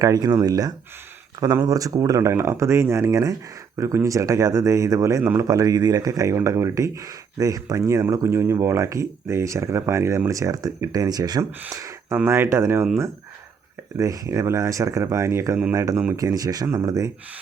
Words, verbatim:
കഴിക്കണമെന്നില്ല. അപ്പോൾ നമ്മൾ കുറച്ച് കൂടുതലുണ്ടാക്കണം. അപ്പോൾ ദേ ഞാനിങ്ങനെ ഒരു കുഞ്ഞു ചിരട്ടയ്ക്കകത്ത് ദേ ഇതുപോലെ നമ്മൾ പല രീതിയിലൊക്കെ കൈകൊണ്ടൊക്കെ ഉരുട്ടി ദേ പഞ്ഞി നമ്മൾ കുഞ്ഞു കുഞ്ഞു ബോളാക്കി ദേ ശർക്കര പാനിയിൽ നമ്മൾ ചേർത്ത് ഇട്ടതിന് ശേഷം നന്നായിട്ട് അതിനെ ഒന്ന് ദേ ഇതേപോലെ ആ ശർക്കര പാനിയൊക്കെ നന്നായിട്ടൊന്ന് മുക്കിയതിന് ശേഷം നമ്മൾ ദേ